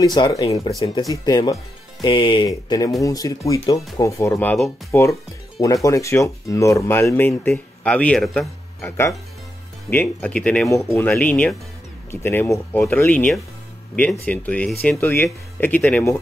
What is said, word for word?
En el presente sistema eh, tenemos un circuito conformado por una conexión normalmente abierta acá. Bien, aquí tenemos una línea, aquí tenemos otra línea, bien, ciento diez y ciento diez, y aquí tenemos